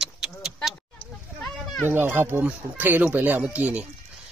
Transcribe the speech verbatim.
เบิ่งเอาครับผมผมเทลงไปแล้วเมื่อกี้นี่